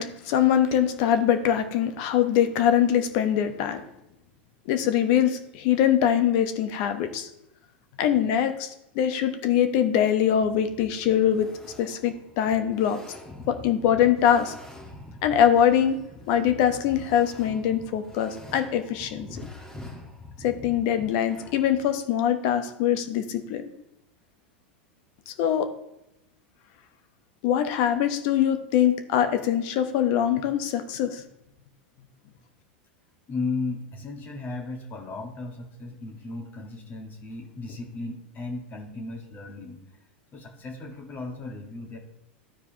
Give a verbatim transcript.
Someone can start by tracking how they currently spend their time. This reveals hidden time wasting habits. And next, they should create a daily or weekly schedule with specific time blocks for important tasks. And avoiding multitasking helps maintain focus and efficiency. Setting deadlines, even for small tasks, builds discipline. So, what habits do you think are essential for long term success? Mm, essential habits for long term success include consistency, discipline, and continuous learning. So, successful people also review their